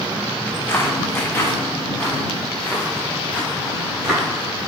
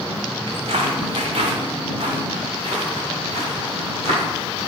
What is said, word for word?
(no speech)